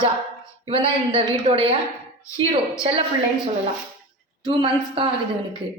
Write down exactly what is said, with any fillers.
ராஜா இவன் தான் இந்த வீட்டோடைய ஹீரோ, செல்ல பிள்ளைன்னு சொல்லலாம். டூ மந்த்ஸ் தான் ஆகுது இவனுக்கு.